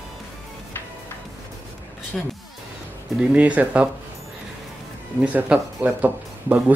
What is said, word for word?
Jadi ini setup, ini setup laptop bagus.